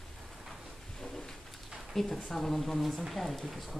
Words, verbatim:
І так само на двом екземплярі, тільки скоро.